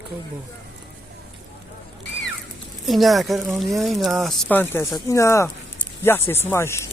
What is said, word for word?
Inà, Carolina, inà, spantesat, inà, jassi smax,